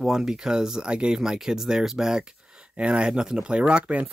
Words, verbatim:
one because I gave my kids theirs back, and I had nothing to play Rock Band